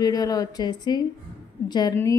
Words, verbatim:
వీడియోలో వచ్చేసి జర్నీ